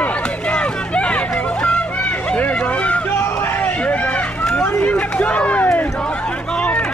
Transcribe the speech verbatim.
There you go. There you go. What are you doing?